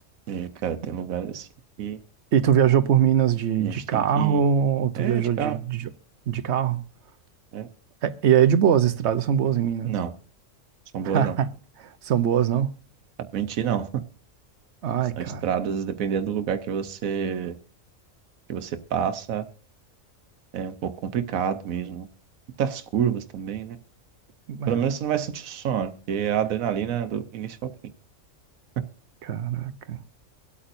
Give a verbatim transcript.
É, cara, tem lugares assim que. E tu viajou por Minas de, A de gente tem carro que. ou tu É, de viajou de, carro. de, de carro? É. É, e é de boa, as estradas são boas em Minas. Não, são boas não. São boas, não? Dá pra mentir, não. Ai, São cara. estradas, dependendo do lugar que você, que você passa, é um pouco complicado mesmo. Muitas curvas também, né? Pelo É, menos você não vai sentir sono, porque é a adrenalina do início ao fim. caraca.